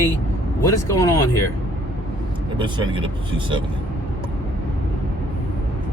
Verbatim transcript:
What is going on here? Everybody's trying to get up to two seventy.